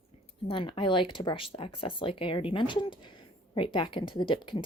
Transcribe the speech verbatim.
And then I like to brush the excess, like I already mentioned, right back into the dip container.